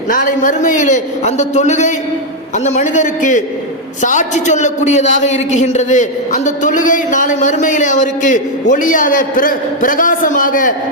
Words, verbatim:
நாளை மறுமையிலே அந்த தொழுகை அந்த மனிதருக்கு சாட்சி சொல்லக்கூடியதாக இருக்குகின்றது. அந்த தொழுகை நாளை மறுமையிலே அவருக்கு ஒளியாக பிரகாசமாக